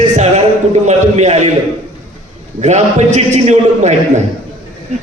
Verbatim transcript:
साधारण कुटुंबातून मी आलेलो, ग्रामपंचायतची निवडणूक माहित नाही.